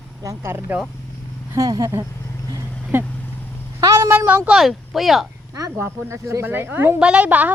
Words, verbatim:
Yang kardo. Ha naman mo, Uncle? Puyo. Ah, gwapo na sila balay. Mong balay ba?